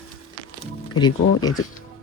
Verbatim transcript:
그리고 얘도